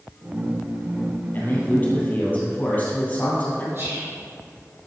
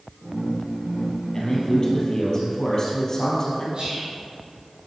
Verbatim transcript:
And they flew to the fields and forests with songs of thanks.